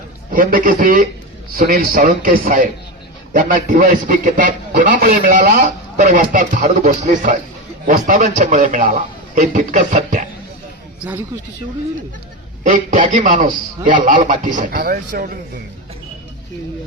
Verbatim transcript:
हिंदकेसरी सुनील साळुंके साहेब यांना डीवायएसपी किताब कोणामुळे मिळाला तर वस्ताद भारत भोसले साहेब वस्तादांच्यामुळे मिळाला. हे तितकंच सत्य आहे. एक त्यागी माणूस या लाल मातीसाठी.